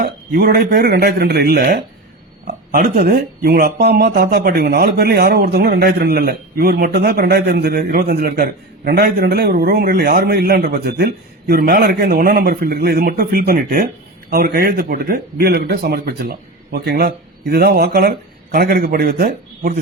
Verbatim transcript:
இவருடைய பேரு ரெண்டாயிரத்தி ரெண்டுல இல்ல. அடுத்தது இவங்க அப்பா அம்மா தாத்தா பாட்டி இவங்க நாலு பேர்ல யாரோ ஒருத்தவங்க ரெண்டாயிரத்தி ரெண்டுல இல்ல, இவர் மட்டும் தான் இப்ப ரெண்டாயிரத்தி இருபத்தஞ்சுல இருக்காரு. ரெண்டாயிரத்தி ரெண்டுல இவர் உறவு முறையில் யாருமே இல்லன்ற பட்சத்தில் இவர் மேல இருக்க இந்த ஒன்னா நம்பர் ஃபீல்டு இருக்குல்ல, இது மட்டும் ஃபில் பண்ணிட்டு அவர் கையெழுத்து போட்டுட்டு பிஎல்ஓ கிட்ட சமர்ப்பிச்சிடலாம். ஓகேங்களா? இதுதான் வாக்காளர் கணக்கெடுப்பு படிவத்தை பூர்த்தி